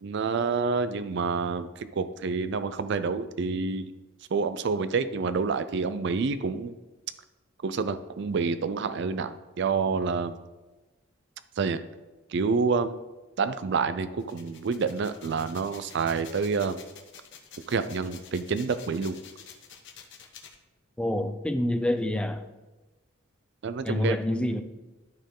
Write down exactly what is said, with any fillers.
Nó nhưng mà cái cuộc thì nó vẫn không thay đổi, thì số ông Số phải chết, nhưng mà đổi lại thì ông Mỹ cũng cũng sao ta, cũng bị tổn hại hơi nặng, do là sao nhỉ, kiểu ờ, đánh không lại nên cuối cùng quyết định á, là nó xài tới ờ, vũ khí hạt nhân trên chính đất Mỹ luôn. Ồ, kinh như vậy gì à? Đó, nói Em chung có game, vẻ như gì?